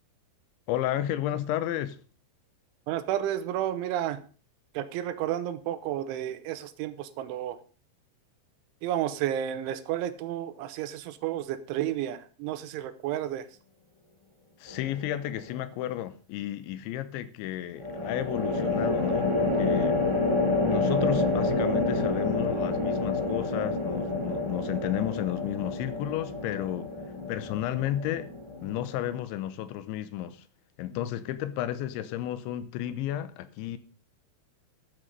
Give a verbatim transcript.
Hola Ángel, buenas tardes. Buenas tardes, bro. Mira, que aquí recordando un poco de esos tiempos cuando íbamos en la escuela y tú hacías esos juegos de trivia. No sé si recuerdes. Sí, fíjate que sí me acuerdo y, y fíjate que ha evolucionado, ¿no? Porque nosotros básicamente sabemos las mismas cosas, nos, no- nos entendemos en los mismos círculos, pero personalmente no sabemos de nosotros mismos. Entonces, ¿qué te parece si hacemos un trivia aquí?